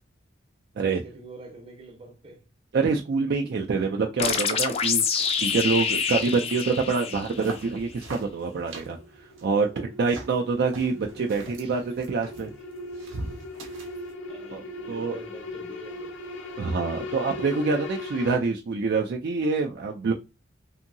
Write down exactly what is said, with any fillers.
अरे! क्रिकेट भी हो रहा है करने के लिए बर्फ पे। अरे स्कूल में ही खेलते थे मतलब क्या होता था ना कि टीचर लोग का भी मन नहीं होता था पढ़ा बाहर बर्फ गिर रही है किसका मन होगा पढ़ाने का और ठंडा इतना होता था कि बच्चे बैठ ही नहीं पाते थे क्लास में। हाँ, तो बहुत बर्फ जम गई है तो। हाँ, तो अब मेरे को क्या था ना एक सुविधा थी स्कूल की तरफ से कि ये अब